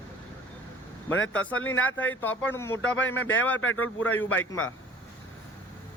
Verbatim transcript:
મને તસલ્લી ના થઈ તો પણ મોટા ભાઈ મેં બે વાર પેટ્રોલ પુરાયું બાઇકમાં.